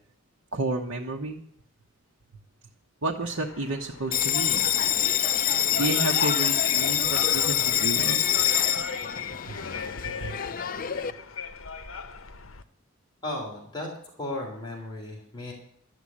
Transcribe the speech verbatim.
Core memory? What was that even supposed to mean? Do you have favorite meat that isn't the grilled? Oh, that core memory.